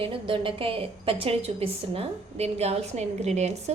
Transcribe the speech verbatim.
నేను దొండకాయ పచ్చడి చూపిస్తున్నా. దీనికి కావాల్సిన ఇంగ్రీడియంట్స్